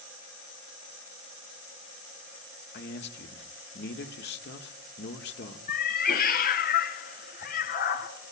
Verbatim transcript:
I ask you, neither to stuff nor starve.